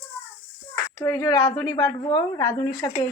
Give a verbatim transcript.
তো এই যে রাঁধুনি বাটবো, রাঁধুনির সাথে